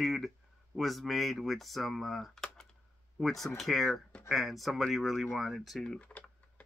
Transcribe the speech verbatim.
dude was made with some uh, with some care, and somebody really wanted to